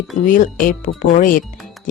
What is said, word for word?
will evaporate